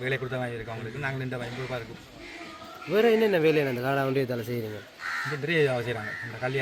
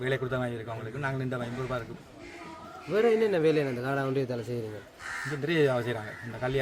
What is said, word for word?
வேலை கொடுத்த மாதிரி இருக்கு அவங்களுக்கு. நாங்கள் இந்த ஐம்பது ரூபா இருக்குது. வேறு என்னென்ன வேலை அந்த காடா வண்டியத்தால் செய்கிறீங்க? இந்த நிறைய செய்கிறாங்க. இந்த கல்யாணம்